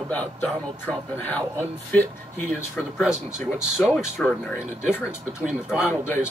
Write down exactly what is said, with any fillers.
about Donald Trump and how unfit he is for the presidency. What's so extraordinary, and the difference between the final days